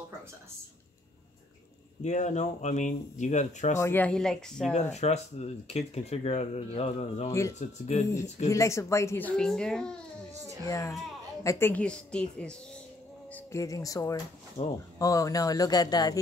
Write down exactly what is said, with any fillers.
process. Yeah, no, I mean, you gotta trust. Oh yeah, he likes. You uh, gotta trust the kid can figure out it out on his own. He, it's, it's good. He, it's good. He likes to bite his finger. Yeah, I think his teeth is getting sore. Oh. Oh no! Look at that.